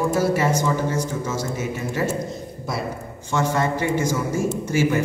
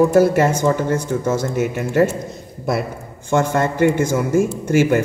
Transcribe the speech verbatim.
Total gas water is two thousand eight hundred, but for factory it is only three by